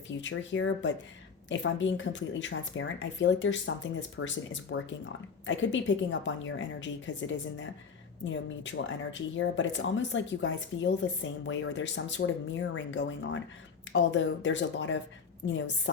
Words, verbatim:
future here, but if I'm being completely transparent, I feel like there's something this person is working on. I could be picking up on your energy because it is in the, you know, mutual energy here, but it's almost like you guys feel the same way, or there's some sort of mirroring going on. Although there's a lot of, you know,